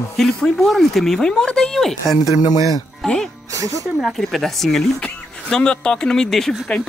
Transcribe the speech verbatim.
Ele foi embora, né? Também vai embora daí, ué. É, não termina amanhã. É? Deixa eu terminar aquele pedacinho ali, porque senão meu toque não me deixa ficar em